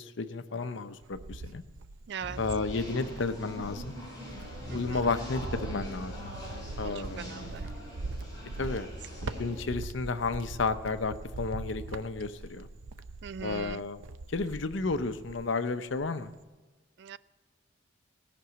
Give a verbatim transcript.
sürecine falan maruz bırakıyor seni. Evet. Aaa, yediğine dikkat etmen lazım. Uyuma vaktine dikkat etmen lazım. O çok Amm, önemli. e, tabii. Gün içerisinde hangi saatlerde aktif olman gerekiyor onu gösteriyor. Hı hı. Aaa, bir kere vücudu yoruyorsun. Bundan daha güzel bir şey var mı?